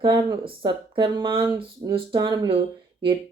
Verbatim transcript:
సత్కర్ సత్కర్మానుష్ఠానములు